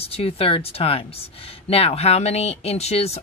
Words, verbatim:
two thirds times. Now, how many inches